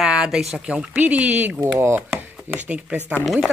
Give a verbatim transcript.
Isso aqui é um perigo, ó. A gente tem que prestar muita